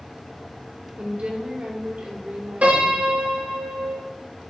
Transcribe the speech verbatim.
In general language, everyone